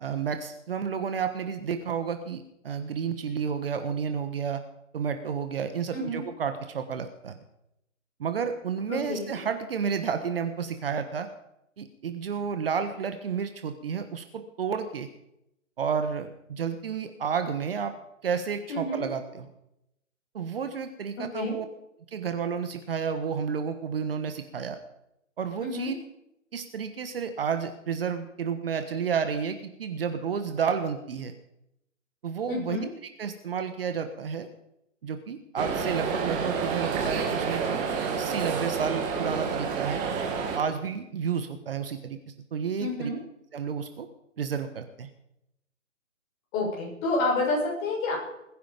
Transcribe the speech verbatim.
अ, maximum लोगों ने आपने भी देखा होगा कि अ, ग्रीन चिली हो गया, ओनियन हो गया, टोमेटो हो गया, इन सब हुँ, चीज़ों को हुँ। काट के छौंका लगता है। मगर उनमें ओके। से हट के मेरी दादी ने हमको सिखाया था कि एक जो लाल कलर की मिर्च होती है, उसको तोड़ के और जलती हुई आग में आप कैसे एक हुँ, छौंका हुँ। लगाते हो। तो वो जो एक तरीका था, ओके। वो उनके घरवालों ने सिखाया, वो हम लोगों को भी उन्होंने सिखाया और वो हुँ, चीज़ हुँ। इस तरीके से आज प्रिज़र्व के रूप में चली आ रही है, क्योंकि जब रोज़ दाल बनती है, तो वो हुँ, वही हुँ। तरीका इस्तेमाल किया जाता है, जो कि आज से लगभग-लगभग मुझे लगता है कुछ नहीं तो अस्सी नब्बे साल पुराना तरीका है। आज भी यूज़ होता है उसी तरीके से। तो ये हुँ, एक हुँ। तरीके से हम लोग उसको प्रिज़र्व करते हैं। ओके, तो आप बता सकते हैं कि